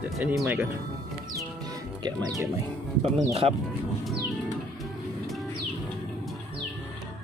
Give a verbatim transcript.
เดี๋ยวอันนี้ใหม่กันแกะใหม่แกะใหม่แป๊บนึงนะครับ